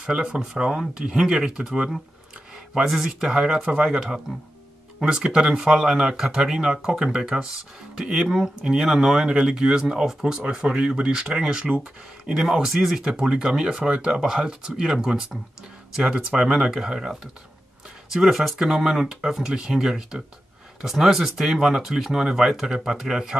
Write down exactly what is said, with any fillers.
Fälle von Frauen, die hingerichtet wurden, weil sie sich der Heirat verweigert hatten. Und es gibt da den Fall einer Katharina Kockenbeckers, die eben in jener neuen religiösen Aufbruchseuphorie über die Stränge schlug, indem auch sie sich der Polygamie erfreute, aber halt zu ihrem Gunsten. Sie hatte zwei Männer geheiratet. Sie wurde festgenommen und öffentlich hingerichtet. Das neue System war natürlich nur eine weitere patriarchale